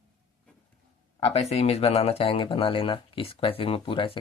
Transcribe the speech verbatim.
आप ऐसे इमेज बनाना चाहेंगे बना लेना कि स्क्वायर में पूरा ऐसे